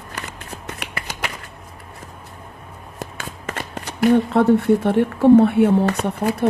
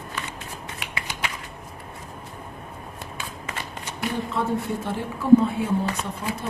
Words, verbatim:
ما القادم في طريقكم؟ ما هي مواصفاته